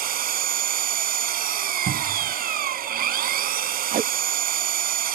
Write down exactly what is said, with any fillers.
(no speech)